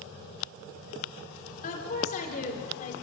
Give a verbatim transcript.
Of course I do.